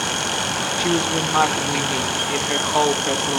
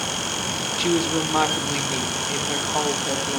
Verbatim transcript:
She was remarkably neat, with her cold purple